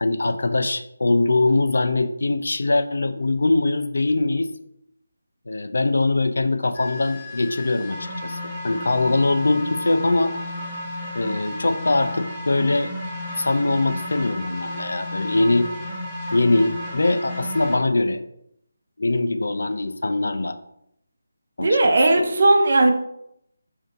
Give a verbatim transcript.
hani arkadaş olduğumu zannettiğim kişilerle uygun muyuz, değil miyiz? Ee, ben de onu böyle kendi kafamdan geçiriyorum açıkçası. Hani kavgalı olduğum kimse yok ama e, çok da artık böyle samimi olmak istemiyorum onlarla ya. Böyle yeni yeni ve aslında bana göre benim gibi olan insanlarla Değil mi? tanışmak En istiyorum. son yani